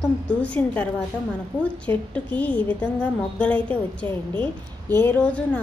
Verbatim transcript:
మొత్తం తూసిన తర్వాత మనకు చెట్టుకి ఈ విధంగా మొగ్గలైతే వచ్చాయండి. ఏ రోజు నా